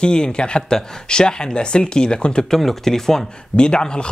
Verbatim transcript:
إن كان حتى شاحن لاسلكي إذا كنت بتملك تليفون بيدعم هالخط